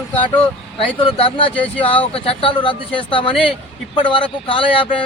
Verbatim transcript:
పాటు రైతులు ధర్నా చేసి ఆ ఒక చట్టాలు రద్దు చేస్తామని ఇప్పటి వరకు కాలయాపన